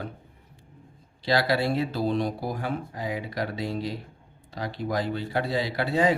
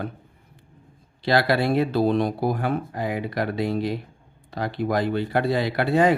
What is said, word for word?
क्या करेंगे, दोनों को हम ऐड कर देंगे ताकि वाई वाई कट जाए कट जाएगा